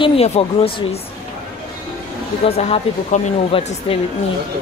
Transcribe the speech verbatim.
I came here for groceries because I have people coming over to stay with me.